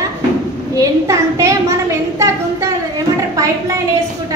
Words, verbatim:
ఎంత అంటే మనం ఎంత కొంత ఏమంటారు పైప్ లైన్ వేసుకుంటాం